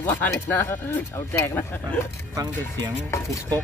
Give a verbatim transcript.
ว่าเลยนะเอาแจกนะฟังแต่เสียงขุดพก